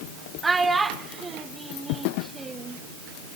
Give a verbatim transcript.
I actually need to